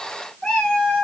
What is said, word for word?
(no speech)